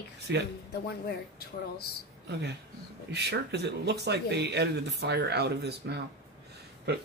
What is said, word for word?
See um, the one where turtles. Okay. You sure? Because it looks like yeah. they edited the fire out of this now. But